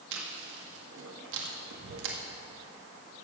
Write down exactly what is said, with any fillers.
(no speech)